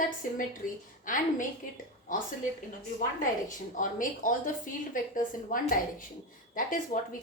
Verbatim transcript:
that symmetry and make it oscillate in only one direction, or make all the field vectors in one direction. That is what we